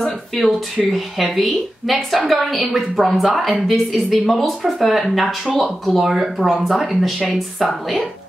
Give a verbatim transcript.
doesn't feel too heavy. Next, I'm going in with bronzer, and this is the Models Prefer Natural Glow Bronzer in the shade Sunlit.